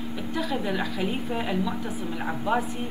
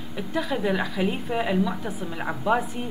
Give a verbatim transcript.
اتخذ الخليفة المعتصم العباسي